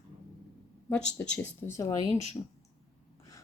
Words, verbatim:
Бачите, чисто взяла іншу.